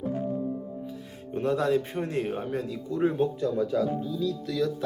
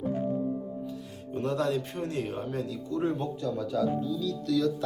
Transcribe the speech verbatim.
요나단의 표현에 의하면 이 꿀을 먹자마자 눈이 뜨였다